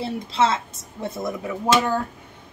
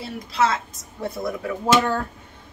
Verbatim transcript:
in pot with a little bit of water.